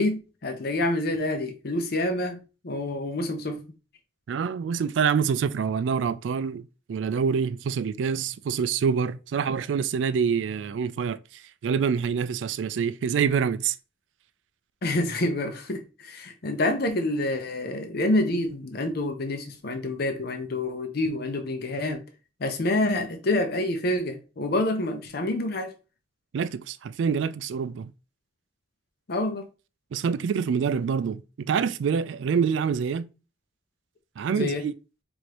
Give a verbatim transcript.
هتلاقيه عامل زي الاهلي، فلوس ياما وموسم صفر. اه موسم طالع موسم صفر، هو دوري ابطال ولا دوري، خسر الكاس وخسر السوبر. صراحه برشلونه السنه دي اون فاير، غالبا هينافس على الثلاثيه زي بيراميدز. زي بقى. انت عندك ال- ريال مدريد عنده فينيسيوس وعنده مبابي وعنده ديجو وعنده بلينجهام، اسماء تلعب اي فرقه، وبرضك ما- مش عاملين بيهم حاجه. جلاكتيكوس، حرفيا جلاكتيكوس اوروبا. اه والله. بس خلي بالك الفكره في المدرب برضه. انت عارف برا- ريال مدريد عامل زي ايه؟ عامل زي زي